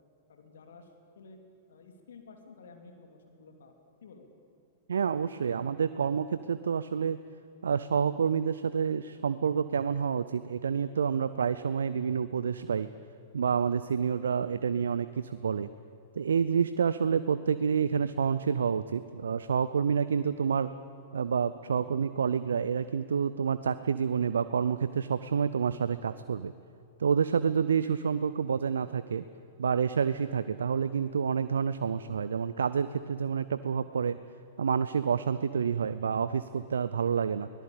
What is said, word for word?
কারণ যারা আসলে স্কিল পারসন তারা এমনি প্রমোশনগুলো পাবে, কি বলবো? হ্যাঁ অবশ্যই, আমাদের কর্মক্ষেত্রে তো আসলে সহকর্মীদের সাথে সম্পর্ক কেমন হওয়া উচিত এটা নিয়ে তো আমরা প্রায় সময় বিভিন্ন উপদেশ পাই বা আমাদের সিনিয়ররা এটা নিয়ে অনেক কিছু বলে। তো এই জিনিসটা আসলে প্রত্যেকেরই এখানে সহনশীল হওয়া উচিত। সহকর্মীরা কিন্তু তোমার বা সহকর্মী কলিগরা এরা কিন্তু তোমার চাকরি জীবনে বা কর্মক্ষেত্রে সবসময় তোমার সাথে কাজ করবে। তো ওদের সাথে যদি সুসম্পর্ক বজায় না থাকে বা রেষারেষি থাকে তাহলে কিন্তু অনেক ধরনের সমস্যা হয়। যেমন কাজের ক্ষেত্রে যেমন একটা প্রভাব পড়ে, মানসিক অশান্তি তৈরি হয় বা অফিস করতে আর ভালো লাগে না।